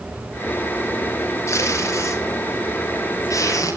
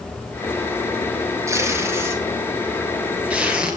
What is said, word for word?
(no speech)